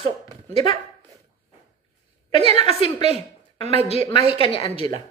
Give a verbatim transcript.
So, di ba? Kanya nakasimple ang mahika ni Angela.